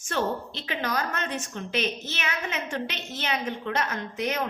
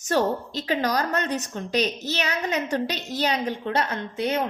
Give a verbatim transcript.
so ఇక్కడ normal తీసుకుంటే ఈ యాంగిల్ ఎంత ఉంటే ఈ యాంగిల్ కూడా అంతే